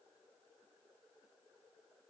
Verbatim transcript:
(no speech)